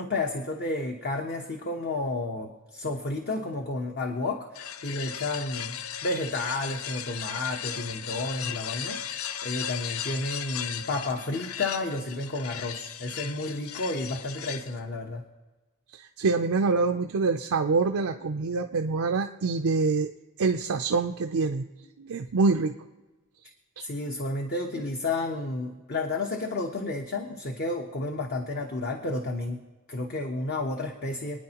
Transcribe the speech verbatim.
pedacitos de carne así como sofritos, como con al wok, y le echan vegetales como tomate, pimentones y la vaina. Eh, también tienen papa frita y lo sirven con arroz. Ese es muy rico y es bastante tradicional, la verdad. Sí, a mí me han hablado mucho del sabor de la comida peruana y de el sazón que tiene, que es muy rico. Sí, usualmente utilizan, la verdad no sé qué productos le echan, sé que comen bastante natural, pero también creo que una u otra especie